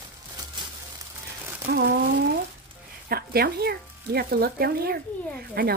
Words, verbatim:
Oh. Now, down here. You have to look down here. I know.